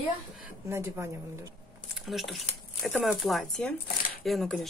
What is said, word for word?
Я на диване он лежит. Ну что ж, это мое платье. И оно, конечно,